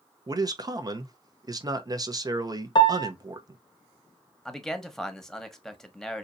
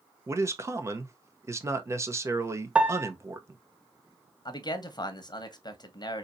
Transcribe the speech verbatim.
What is common is not necessarily unimportant. I began to find this unexpected narrative